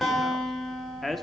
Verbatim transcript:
As